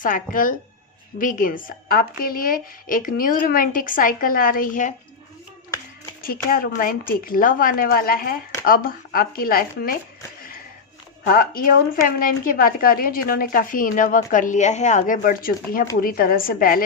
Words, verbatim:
Cycle begins, आपके लिए एक न्यू रोमांटिक साइकिल आ रही है, ठीक है। रोमांटिक लव आने वाला है अब आपकी लाइफ में। हाँ, ये उन फेमिनाइन की बात कर रही हूँ जिन्होंने काफ़ी इनर वर्क कर लिया है, आगे बढ़ चुकी हैं, पूरी तरह से बैलेंस